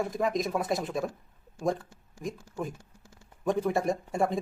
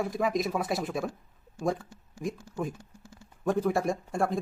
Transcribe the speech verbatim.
किंवा application form काय सांगू शकतो आपण work with Rohit work with Rohit टाकलं नंतर आपण